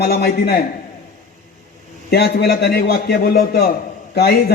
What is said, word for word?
मला माहिती नाही. त्याच वेळेला त्याने एक वाक्य बोललं होतं, काही